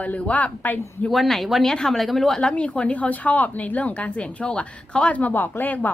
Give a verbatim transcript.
หรือว่าไปวันไหนวันนี้ทำอะไรก็ไม่รู้แล้วมีคนที่เขาชอบในเรื่องของการเสี่ยงโชคอ่ะเขาอาจจะมาบอกเลขบอก